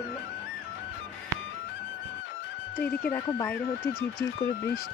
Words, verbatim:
তো এদিকে দেখো বাইরে হচ্ছে ঝিরঝির করে বৃষ্টি।